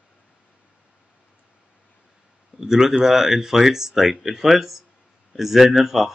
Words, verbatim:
دلوقتي بقى الفايلز. طيب الفايلز ازاي نرفع